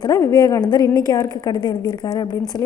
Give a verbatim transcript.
விவேகானந்தர் இன்றைக்கி யாருக்கு கடிதம் எழுதியிருக்காரு அப்படின்னு சொல்லி